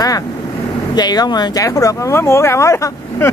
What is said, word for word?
à, vậy không mà chạy đâu được, mới mua gà mới đó.